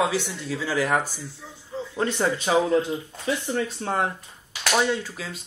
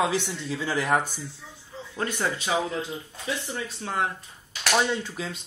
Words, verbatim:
Wir sind die Gewinner der Herzen. Und ich sage ciao, Leute. Bis zum nächsten Mal. Euer YouTube Games.